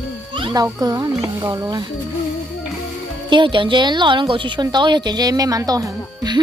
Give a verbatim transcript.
đầu cơ mình gọi luôn à. Thì chọn chơi lòi nó gọi chỉ chôn tối, chọn chơi may mắn to hả?